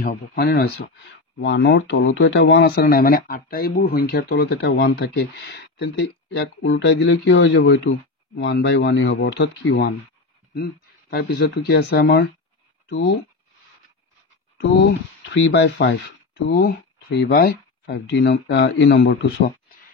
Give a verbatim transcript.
হ'ব মানে নহয়ছো one ৰ তলতো এটা one আছে নাই মানে আটাইবোৰ সংখ্যাৰ তলত এটা one থাকে তেন্তে ইয়াক উল্টাই দিলে কি হৈ যাব এটো one by one ই হ'ব অৰ্থাৎ কি one তাৰ পিছতো কি আছে আমাৰ two two three by five two three by five d number ই নম্বৰটো চ